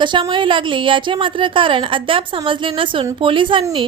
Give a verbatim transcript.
कशामुळे लागली याचे मात्र कारण अद्याप समजले नसून पोलिसांनी